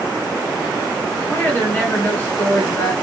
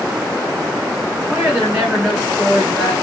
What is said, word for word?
Why are there never no scores, man?